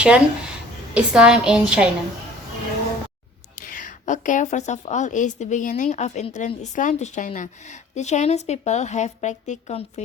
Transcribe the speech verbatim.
Islam in China. Okay, first of all is the beginning of entering Islam to China. The Chinese people have practiced Confucius